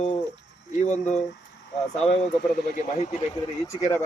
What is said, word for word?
ಈ ಒಂದು ಸಾವಯವ ಗೊಬ್ಬರದ ಬಗ್ಗೆ ಮಾಹಿತಿ ಬೇಕಿದ್ರೆ ಈಚೆಗೆರೆ